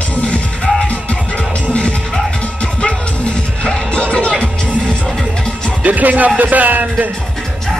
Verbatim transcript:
The king of the band,